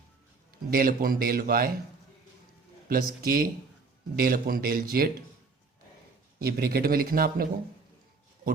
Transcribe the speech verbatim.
del upon del Y plus के del upon del Z, ये bracket में लिखना आपने को, और